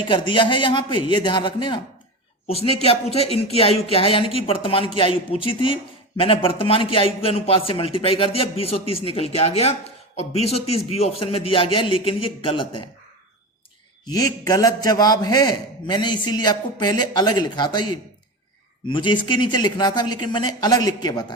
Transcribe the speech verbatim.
कर दिया है यहाँ पे, ये ध्यान रखने ना। उसने क्या पूछा, इनकी आयु क्या है, यानी कि वर्तमान की आयु पूछी थी, मैंने वर्तमान की आयु के अनुपात से मल्टीप्लाई कर दिया, बीस और तीस निकल के आ गया, और बीस और तीस बी ऑप्शन में दिया गया, लेकिन ये गलत है, ये गलत जवाब है। मैंने इसीलिए आपको पहले अलग लिखा था, ये मुझे इसके नीचे लिखना था लेकिन मैंने अलग लिख के बताया।